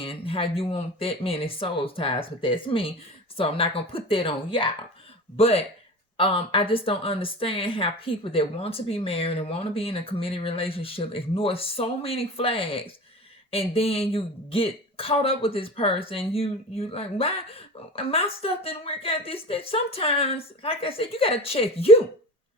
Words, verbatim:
and how you want that many soul ties, but that's me. So I'm not going to put that on y'all. But um, I just don't understand how people that want to be married and want to be in a committed relationship ignore so many flags. And then you get caught up with this person. You you like, why my stuff didn't work out this, that. Sometimes, like I said, you got to check you.